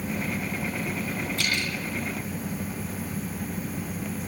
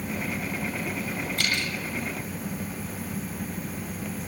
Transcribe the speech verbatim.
(no speech)